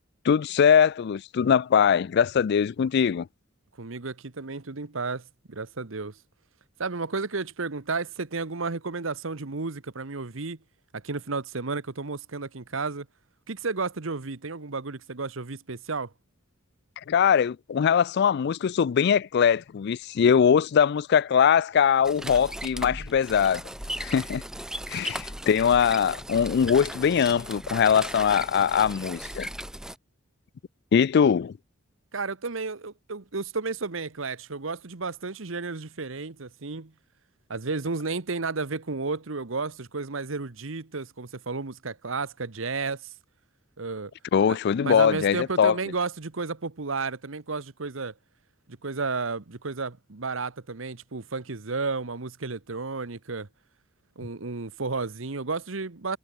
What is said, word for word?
Tudo certo, Lúcio, tudo na paz, graças a Deus e contigo. Comigo aqui também tudo em paz, graças a Deus. Sabe, uma coisa que eu ia te perguntar é se você tem alguma recomendação de música pra mim ouvir aqui no final de semana, que eu tô moscando aqui em casa. O que que você gosta de ouvir? Tem algum bagulho que você gosta de ouvir especial? Cara, eu- com relação à música, eu sou bem eclético, viu? Se eu ouço da música clássica ao rock mais pesado. Tenho uma, um, um gosto bem amplo com relação à à- à música. E tu? Cara, eu também, eu, eu, eu, eu também sou bem eclético. Eu gosto de bastante gêneros diferentes, assim. Às vezes uns nem tem nada a ver com o outro. Eu gosto de coisas mais eruditas, como você falou, música clássica, jazz. ah, Show, show de Mas ao bola, mesmo jazz é tempo eu também top. gosto de coisa popular, eu também gosto de coisa de coisa de coisa barata também, tipo funkzão, uma música eletrônica, um, um forrozinho. Eu gosto de